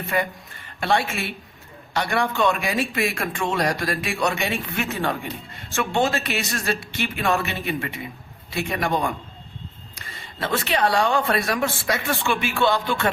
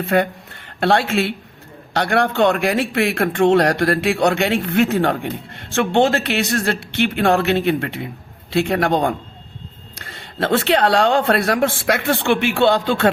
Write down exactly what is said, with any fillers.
है। लाइकली अगर आपका ऑर्गेनिक पे कंट्रोल है तो then take organic with inorganic, so both the cases that keep inorganic in between, ठीक है, नंबर वन। उसके अलावा फॉर एग्जांपल स्पेक्ट्रोस्कोपी को आप तो कर